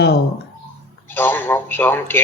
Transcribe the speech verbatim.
สองหกสองเจ็ด